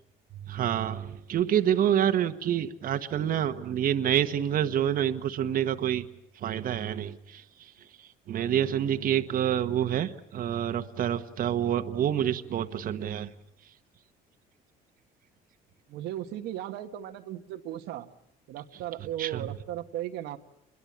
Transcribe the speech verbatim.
हाँ, क्योंकि देखो यार कि आजकल ना ये नए सिंगर्स जो है ना इनको सुनने का कोई फायदा है नहीं। मेहदी हसन जी की एक अ, वो है अ, रफ्ता रफ्ता, वो वो मुझे बहुत पसंद है यार। मुझे उसी की याद आई तो मैंने तुमसे पूछा। रफ्तार, वो अच्छा। रफ्तार रफ्तार ही के नाम।